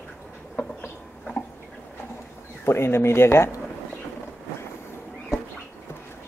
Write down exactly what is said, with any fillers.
Put in the media gap.